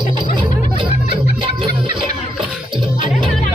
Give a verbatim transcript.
(no speech)